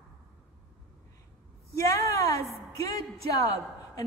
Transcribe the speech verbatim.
Yes, good job. And